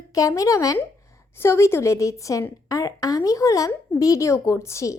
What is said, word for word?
Cameraman ছবি তুলে দিচ্ছেন আর আমি হলাম ভিডিও করছি।